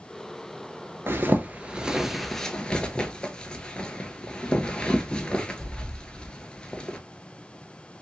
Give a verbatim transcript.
(no speech)